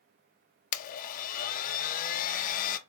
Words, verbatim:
(no speech)